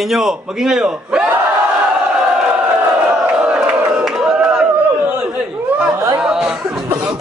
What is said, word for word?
Inyo, maging kayo.